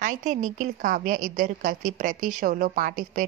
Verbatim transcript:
అయితే నిఖిల్, కావ్య ఇద్దరు కలిసి ప్రతి షోలో పార్టిసిపేట్